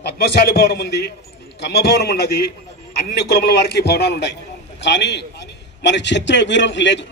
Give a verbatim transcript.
పద్మశాలి భవనం ఉంది, కమ్మ భవనం ఉన్నది, అన్ని కులముల వారికి భవనాలు ఉన్నాయి. కానీ మన క్షత్రియ వీరులకు లేదు.